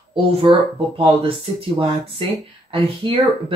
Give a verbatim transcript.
over Bopal the city Watsi, and here